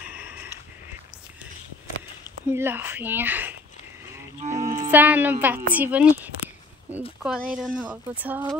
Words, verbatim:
ल यहाँ सानो बाछी पनि कराइरहनु भएको छ हो।